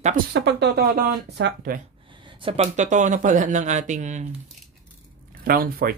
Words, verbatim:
Tapos sa pagtotono sa to eh, sa pagtotono pala ng ating round four,